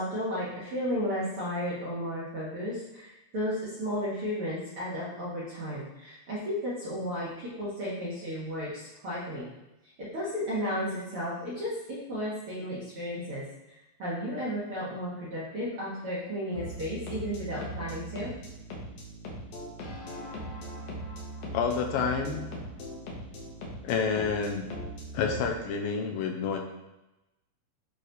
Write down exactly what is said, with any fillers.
often like feeling less tired or more focused. Those small improvements add up over time. I think that's why people stay into works quietly. It doesn't announce itself, it just influences daily experiences. Have you ever felt more productive after cleaning a space even without planning to? All the time, and I start cleaning with no